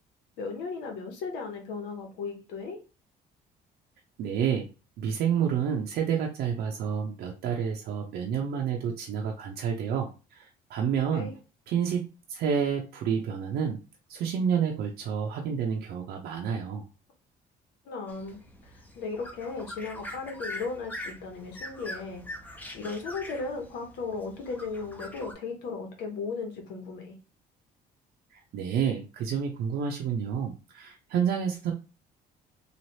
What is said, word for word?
몇 년이나 몇 세대 안에 변화가 보이대? 네, 미생물은 세대가 짧아서 몇 달에서 몇 년만 해도 진화가 관찰되어 반면 그래. 핀싯의 불이 변화는 수십 년에 걸쳐 확인되는 경우가 많아요. 그렇구나. 근데 이렇게 진화가 빠르게 일어날 수 있다는 게 신기해. 이런 차별들은 과학적으로 어떻게 증명되고 데이터를 어떻게 모으는지 궁금해. 네, 그 점이 궁금하시군요. 현장에서